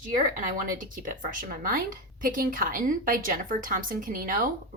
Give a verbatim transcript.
year, and I wanted to keep it fresh in my mind. Picking Cotton by Jennifer Thompson Canino,